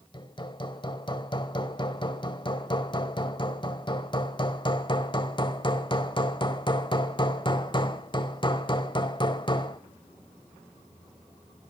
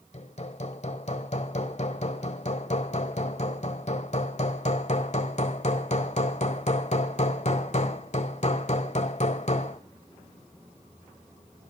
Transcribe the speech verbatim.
(no speech)